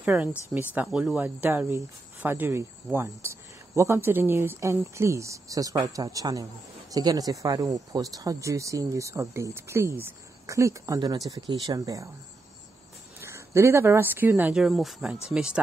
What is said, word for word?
parent Mister Oluwadare Faduri wants. Welcome to the news, and please subscribe to our channel to get notified when we post hot juicy news updates. Please click on the notification bell. The leader of the Rescue Nigeria movement, Mister